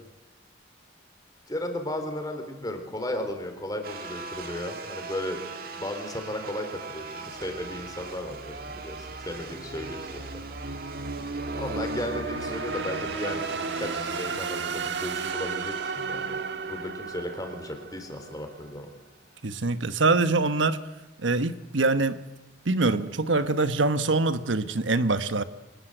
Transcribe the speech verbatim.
Ceren de bazen herhalde bilmiyorum kolay alınıyor, kolay bozuluyor, kırılıyor. Hani böyle bazı insanlara kolay takılıyor. Çünkü sevmediği insanlar var. Biliyorsun. Sevmediğini söylüyor sürekli. Onlar gelmediğini söylüyor da bence bir yani gerçekten insanların bir dönüşü bulabilir. Yani burada kimseyle kanlı bıçaklı değilsin aslında baktığın zaman. Kesinlikle. Sadece onlar e, ilk yani bilmiyorum çok arkadaş canlısı olmadıkları için en başlar